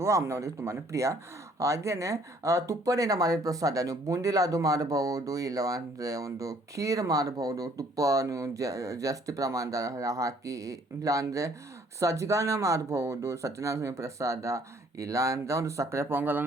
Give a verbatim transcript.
ಅಮ್ಮನವ್ರಿಗೆ ತುಂಬಾ ಪ್ರಿಯ. ಹಾಗೆಯೇ ತುಪ್ಪದಿಂದ ಮಾಡಿದ ಪ್ರಸಾದ, ನೀವು ಬುಂದಿ ಲಾಡು ಮಾಡಬಹುದು, ಇಲ್ಲವಂದರೆ ಒಂದು ಖೀರ್ ಮಾಡಬಹುದು, ತುಪ್ಪವನ್ನು ಜಾಸ್ತಿ ಪ್ರಮಾಣದಲ್ಲಿ ಹಾಕಿ. ಇಲ್ಲಾಂದರೆ ಸಜ್ಜಗಾನ ಮಾಡಬಹುದು, ಸತ್ಯನಾರಾಯಣ ಪ್ರಸಾದ. ಇಲ್ಲ ಅಂದರೆ ಒಂದು ಸಕ್ಕರೆ ಪೊಂಗಲನ್ನು